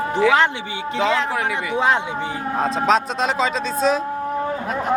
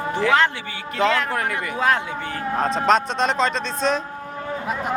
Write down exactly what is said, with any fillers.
দোয়া নিবি, ক্লিয়ার করে নিবি, দোয়া নিবি। আচ্ছা, বাচ্চা তাহলে কয়টা দিছে?